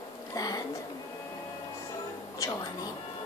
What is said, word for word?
that Johnny